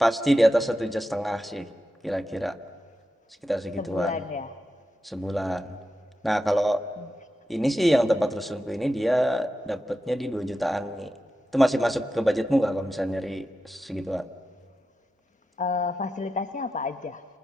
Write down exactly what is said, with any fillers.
pasti di atas satu juta setengah sih kira-kira, sekitar segituan sebulan ya. Sebulan. Nah kalau ini sih yang tempat rusunku ini dia dapatnya di dua jutaan nih. Itu masih masuk ke budgetmu nggak kalau misalnya nyari segituan? Eh, fasilitasnya apa aja?